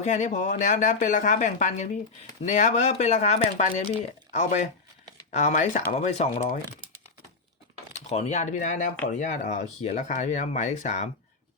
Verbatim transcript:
แค่นี้พอนะครับนะเป็นราคาแบ่งปันกันพี่นะครับเออเป็นราคาแบ่งปันกันพี่เอาไปเอาหมายที่สามเอาไปสองร้อยขออนุญาตพี่นะนะครับขออนุญาตเอ่อเขียนราคาพี่นะหมายเลขสาม